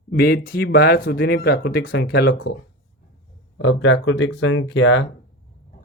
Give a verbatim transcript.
બેથી બાર સુધીની પ્રાકૃતિક સંખ્યા લખો. પ્રાકૃતિક સંખ્યા